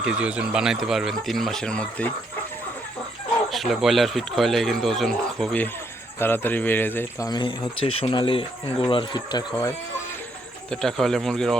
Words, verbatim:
KG ওজন বানাইতে পারবেন তিন মাসের মধ্যেই। আসলে ব্রয়লার ফিড খাওয়ালে কিন্তু ওজন খুবই তাড়াতাড়ি বেড়ে যায়। তো আমি হচ্ছে সোনালি গুঁড়ার ফিডটা খাওয়াই, তো এটা খাওয়ালে মুরগির